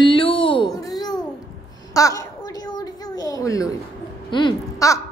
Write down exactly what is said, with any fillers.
उल्लू आ उल्लू हम्म आ